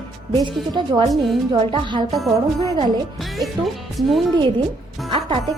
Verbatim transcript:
বেশ কিছুটা জল নিন, জলটা হালকা গরম হয়ে গেলে একটু নুন দিয়ে দিন আর তাতে